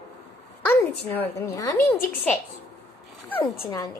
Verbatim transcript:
Onun için öldüm ya. Minicik şey. Onun için öldük.